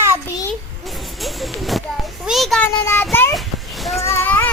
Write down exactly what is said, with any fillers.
Abby, this is Lisa, guys. We got another